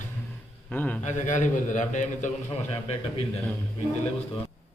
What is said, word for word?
হ্যাঁ আচ্ছা গাড়ি বলতে আপনি এমনি তো কোনো সমস্যা, আপনি একটা পিন দেন, পিন দিলে বুঝতে